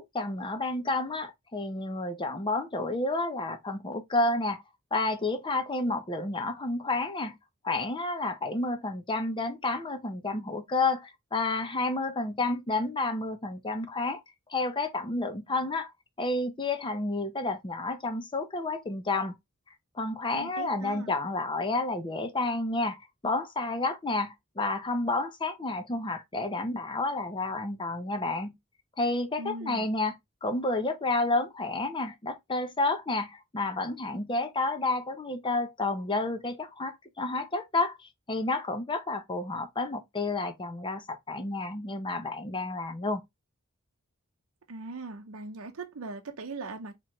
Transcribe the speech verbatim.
Trồng ở ban công á, thì nhiều người chọn bón chủ yếu á, là phân hữu cơ nè và chỉ pha thêm một lượng nhỏ phân khoáng nè, khoảng á, là bảy mươi phần trăm đến tám mươi phần trăm hữu cơ và hai mươi phần trăm đến ba mươi phần trăm khoáng theo cái tổng lượng phân á, thì chia thành nhiều cái đợt nhỏ trong suốt cái quá trình trồng. Phân khoáng Chi á, tiết là nên ha. chọn loại á, là dễ tan nha, bón xa gốc nè và không bón sát ngày thu hoạch để đảm bảo á, là rau an toàn nha bạn. Thì cái cách này Ừm, nè cũng vừa giúp rau lớn khỏe nè, đất tơi xốp nè mà vẫn hạn chế tối đa cái nguy cơ tồn dư cái chất hóa hóa chất đó, thì nó cũng rất là phù hợp với mục tiêu là trồng rau sạch tại nhà như mà bạn đang làm luôn. à, bạn giải thích về cái tỷ lệ mà